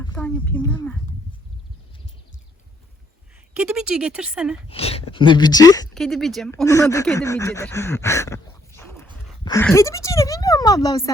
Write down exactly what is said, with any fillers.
Aktan yapayım değil mi? Kedi biciyi getirsene. Ne bici? Kedi bicim. Onun adı kedi bicidir. Kedi biciyle bilmiyor musun ablam sen?